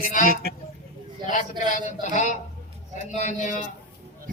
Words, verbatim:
ಶಾಸಕರಾದಂತಹ ಸನ್ಮಾನ್ಯ